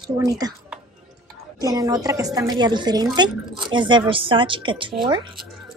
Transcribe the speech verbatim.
Qué bonita. Tienen otra que está media diferente. Es de Versace Couture.